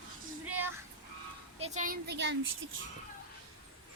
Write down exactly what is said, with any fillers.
Biz buraya geçen yıl da gelmiştik.